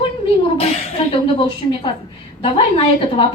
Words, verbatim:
Не, может быть, что-то удовольствие мне классно. Давай на этот вопрос.